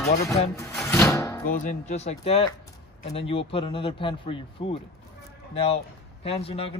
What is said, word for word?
Water pen goes in just like that, and then you will put another pan for your food. Now, pans are not going to